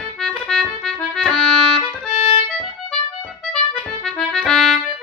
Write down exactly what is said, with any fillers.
(no speech)